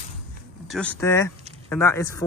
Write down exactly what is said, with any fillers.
just there, and that is for